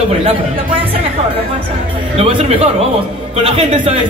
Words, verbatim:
Por el upper. Lo puede hacer mejor, lo puede hacer mejor. Lo puede hacer mejor, vamos. Con la gente esta vez.